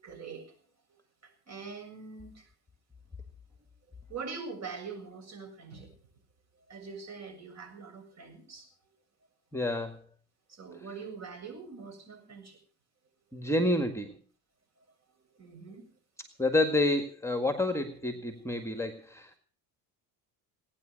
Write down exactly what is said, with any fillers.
Great. And what do you value most in a friendship? As you said, you have a lot of friends. Yeah, So, what do you value most in a friendship? genuinity. Mm-hmm. Whether they, uh, whatever it, it, it may be, like